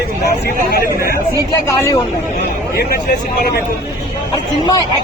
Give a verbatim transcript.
సీట్లే ఖాళీ ఉన్నాయి. ఏం నచ్చలేదు సినిమాలో మీకు? సినిమా